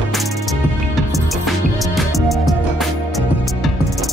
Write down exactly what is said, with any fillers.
(no speech)